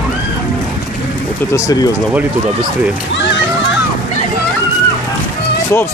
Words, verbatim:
Вот это серьезно, вали туда быстрее. Стоп!